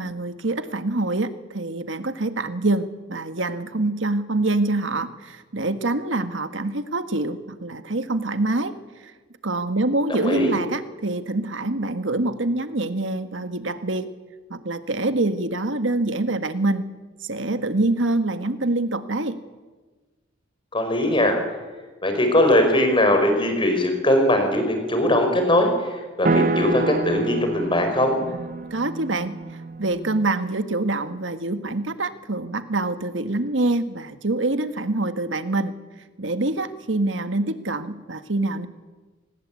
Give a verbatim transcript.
Và người kia ít phản hồi á, thì bạn có thể tạm dừng và dành không cho không gian cho họ để tránh làm họ cảm thấy khó chịu hoặc là thấy không thoải mái. Còn nếu muốn Đồng giữ liên lạc ý. á, thì thỉnh thoảng bạn gửi một tin nhắn nhẹ nhàng vào dịp đặc biệt hoặc là kể điều gì đó đơn giản về bạn mình sẽ tự nhiên hơn là nhắn tin liên tục đấy. Có lý nha. Vậy thì có lời khuyên nào để duy trì sự cân bằng giữa việc chủ động kết nối và việc giữ khoảng cách tự nhiên trong tình bạn không? Có chứ bạn. Việc cân bằng giữa chủ động và giữ khoảng cách á, thường bắt đầu từ việc lắng nghe và chú ý đến phản hồi từ bạn mình để biết á, khi nào nên tiếp cận và khi nào